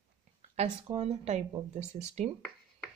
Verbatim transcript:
ASCON type of the system.